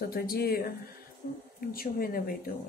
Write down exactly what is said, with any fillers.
то тоді нічого і не вийде.